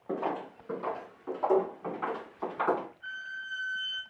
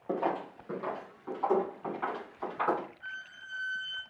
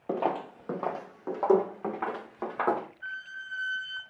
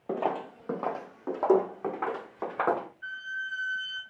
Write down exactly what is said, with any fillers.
(no speech)